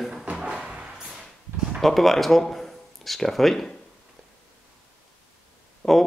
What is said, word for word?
opbevaringsrum, skafferi og